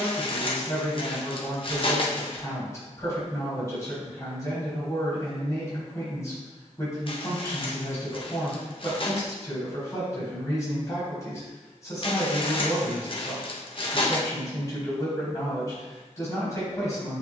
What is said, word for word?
Basically, every man was born possessed of talent, perfect knowledge of certain kinds, and, in a word, an innate acquaintance with the functions he has to perform, but destitute of reflective and reasoning faculties. Society reorganized itself. Conceptions into deliberate knowledge does not take place among